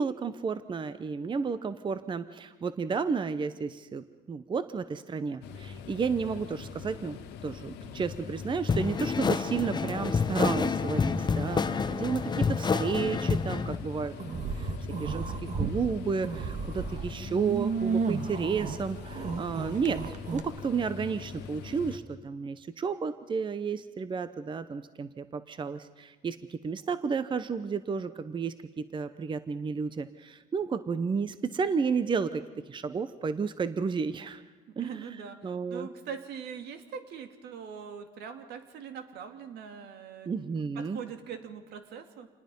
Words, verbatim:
было комфортно, и мне было комфортно. Вот недавно я здесь, э, ну, год в этой стране, и я не могу тоже сказать, ну, тоже честно признаюсь, что я не то чтобы сильно прям старалась сводить, да. Ходила на какие-то встречи, там, как бывает, всякие женские клубы, куда-то еще, клубы по интересам. А, нет, ну как-то у меня органично получилось, что там у меня есть учеба, где есть ребята, да, там с кем-то я пообщалась, есть какие-то места, куда я хожу, где тоже как бы есть какие-то приятные мне люди. Ну, как бы не специально я не делала каких-то таких шагов, пойду искать друзей. Ну да. Ну, Но, кстати, есть такие, кто вот прям вот так целенаправленно, э, мгм. подходит к этому процессу?